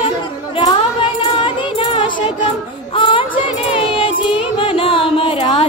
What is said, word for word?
रावणादिनाशकम् Anjaneya जीवनाम